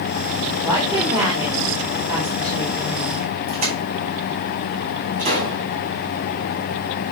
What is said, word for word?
Like magnets, asked the chief.